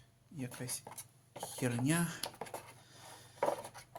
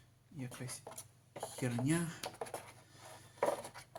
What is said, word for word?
якась херня.